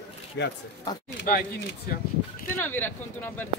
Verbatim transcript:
Grazie. Vai, chi inizia? Se no vi racconto una barzelletta.